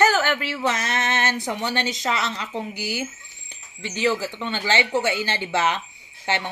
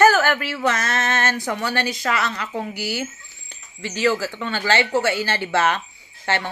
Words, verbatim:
Hello everyone! So mo na ni siya ang akong gi video katong nag-live ko gaina, di ba? Kay